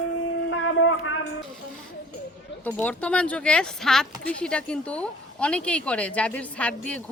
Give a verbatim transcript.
তো বর্তমান যুগে ছাদ কৃষিটা কিন্তু অনেকেই করে, যাদের ছাদ দিয়ে